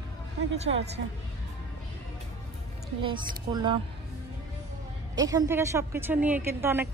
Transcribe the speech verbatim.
কিছু আছে লেসগুলো এখান থেকে সবকিছু নিয়ে কিন্তু অনেক